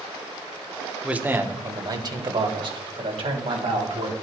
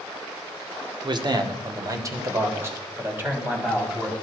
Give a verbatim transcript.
It was then, on the nineteenth of August, that I turned my bow toward